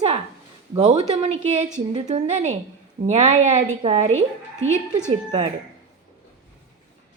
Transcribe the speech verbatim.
గౌతమునికే చెందుతుందని న్యాయాధికారి తీర్పు చెప్పాడు.